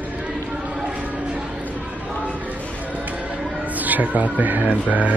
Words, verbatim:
Check out the handbag.